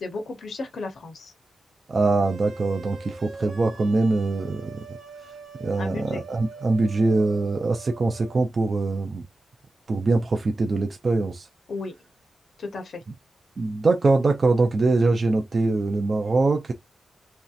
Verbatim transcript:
C'est beaucoup plus cher que la France. Ah, d'accord. Donc, il faut prévoir quand même euh, Un un, budget. un- un budget euh, assez conséquent pour, euh, pour bien profiter de l'expérience. Oui, tout à fait. D'accord, d'accord. Donc, déjà, j'ai noté euh, le Maroc.